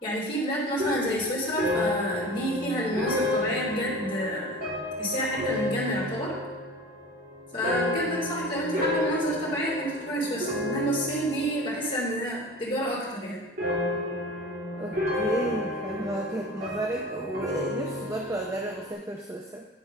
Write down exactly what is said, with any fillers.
يعني في بلاد مثلًا زي سويسرا، فدي فيها المناظر الطبيعية بجد تحسيها حتّة من الجنة يعتبر، فبجد أنصحِك لو أنتِ حابة مناظر طبيعية إنِّك تروحي سويسرا، إنّما الصين دي باحسّها إنها تجارة أكتر يعني. أوكي، فاهمة وجهة نظرِك، ونفسي برضه أجرّب أسافر سويسرا.